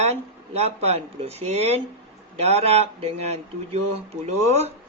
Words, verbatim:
lapan peratus darab dengan tujuh puluh